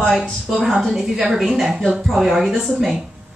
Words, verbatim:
About Wolverhampton, if you've ever been there, you'll probably argue this with me.